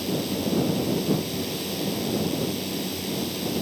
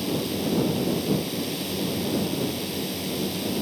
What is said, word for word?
(no speech)